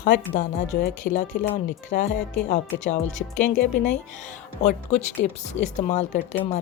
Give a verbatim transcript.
हर दाना जो है खिला खिला और निखरा है कि आपके चावल चिपकेंगे भी नहीं। और कुछ टिप्स इस्तेमाल करते हैं